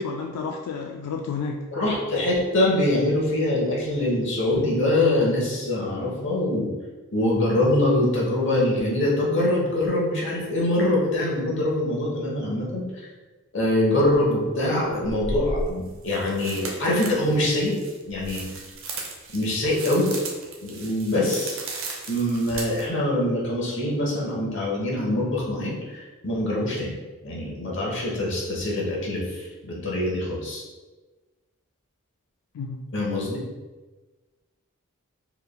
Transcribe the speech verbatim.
ولا انت رحت جربته هناك؟ رحت حتة بيعملوا فيها الأكل السعودي ده، ناس أعرفها و... وجربنا التجربة الجميلة. طب جرب جرب مش عارف إيه مرة بتاع، المفروض رافض الموضوع تماما عامة. آه، جرب وبتاع الموضوع. يعني عارف أنت هو مش سيء يعني، مش سيء قوي، بس ما احنا كمصريين مثلا او متعودين على مطبخ معين، ما نجربوش تاني. يعني ما تعرفش تستسيغ الاكل في- بالطريقه دي خالص. مم. فاهم قصدي؟